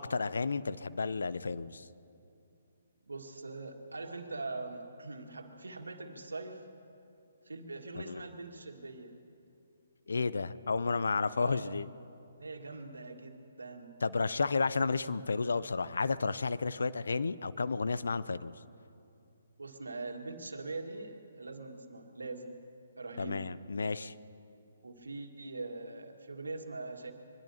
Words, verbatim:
اكتر اغاني انت بتحبها ل- لفيروز؟ بص آه، عارف انت حب... في حبيتك بالصيف، في الب... في اغنيه اسمها البنت الشلبيه. ايه ده؟ اول مره ما اعرفهاش دي. اغنيه جامده جدا. طب رشح لي بقى، عشان انا ماليش في فيروز قوي بصراحه، عايزك ترشح لي كده شويه اغاني او كام اغنيه اسمعها عن فيروز. بص ما البنت الشلبيه دي لازم تسمعها، لازم، رهيبه. تمام ماشي. وفي آه، في اغنيه اسمها شيء